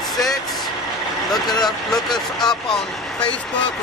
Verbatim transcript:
Six. Look it up. Look us up on Facebook.